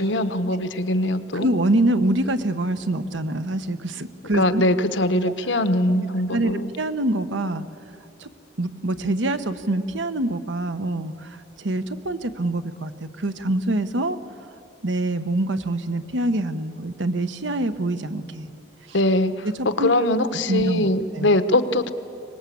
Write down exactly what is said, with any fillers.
중요한 방법이 되겠네요 그 또. 원인을 우리가 제거할 수는 없잖아요 사실. 그 스 그 그러니까 네 그 자리를 피하는 그 자리를 방법으로. 피하는 거가 첫 뭐 뭐 제지할 수 없으면 피하는 거가 어 제일 첫 번째 방법일 것 같아요. 그 장소에서 내 몸과 정신을 피하게 하는 거. 일단 내 시야에 보이지 않게. 네. 그게 첫 어 번째로 그러면 중요한 것 혹시 같아요. 네 또 또